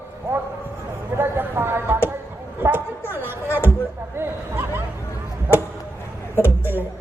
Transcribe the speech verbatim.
จะได้จำหน่ายมาให้ถูกต้องก็ราคาถูกแบบนี้ถนนเป็นไร